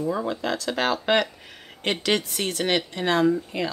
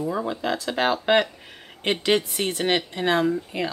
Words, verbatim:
sure what that's about, but it did season it, and um, you know,